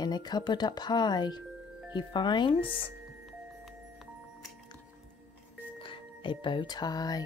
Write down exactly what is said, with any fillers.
In a cupboard up high, he finds a bow tie.